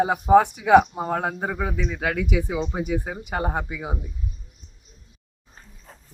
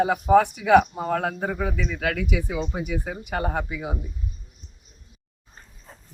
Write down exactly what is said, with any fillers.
చాలా ఫాస్ట్గా మా వాళ్ళందరూ కూడా దీన్ని రెడీ చేసి ఓపెన్ చేశారు. చాలా హ్యాపీగా ఉంది.